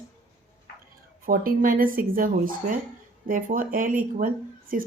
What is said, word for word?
fourteen minus six the whole square. Therefore L equal six